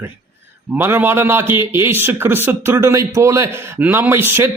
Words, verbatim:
மனவாளனாகிய இயேசு கிறிஸ்து திருடனைப் போல நம்மை சேர்த்து